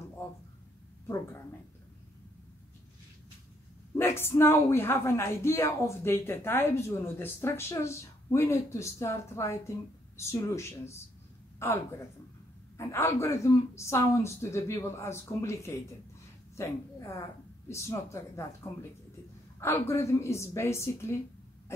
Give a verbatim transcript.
of programming. Next, now we have an idea of data types. We know the structures. We need to start writing solutions. Algorithm. An algorithm sounds to the people as complicated thing. Uh, it's not that complicated. Algorithm is basically